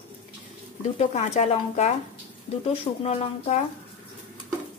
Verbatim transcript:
দুটো কাঁচা লঙ্কা, দুটো শুকনো লঙ্কা,